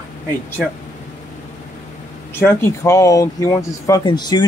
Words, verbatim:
Hey, Chuck. Chucky called. He wants his fucking shoes.